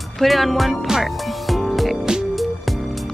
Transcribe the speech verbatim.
Put it on one part.